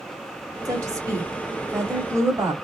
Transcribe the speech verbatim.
So to speak, feather blew above.